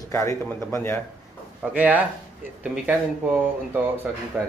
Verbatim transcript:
sekali teman-teman ya. Oke ya, demikian info untuk sounding bar.